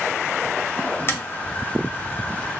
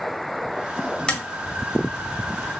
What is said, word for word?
(no speech)